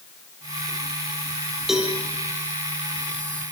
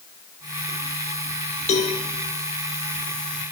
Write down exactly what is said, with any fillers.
(no speech)